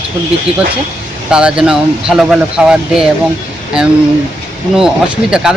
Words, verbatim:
food বিক্রি করছে, তারা যেন ভালো ভালো খাবার দেয় এবং কোনো অসুবিধা